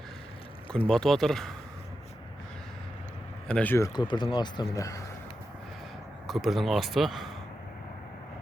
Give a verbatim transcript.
Күн батып атыр. Әнә жер көпірдің асты міне. Көпірдің асты.